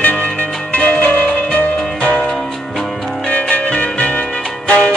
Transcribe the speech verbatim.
(no speech)